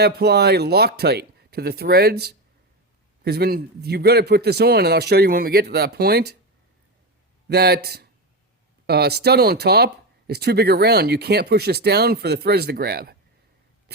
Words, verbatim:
apply Loctite to the threads, because when you've got to put this on, and I'll show you when we get to that point, that uh, stud on top is too big around. You can't push this down for the threads to grab.